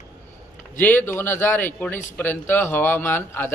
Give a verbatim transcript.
जे दोन हजार एकोणीस पर्यंत हवामान